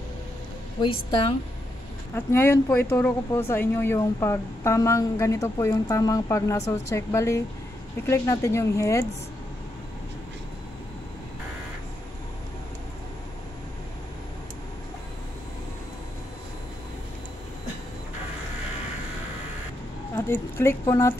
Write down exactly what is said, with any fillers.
waste tank. At ngayon po ituro ko po sa inyo yung pag tamang, ganito po yung tamang pag nozzle check. Bali, i-click natin yung heads. At i-click po natin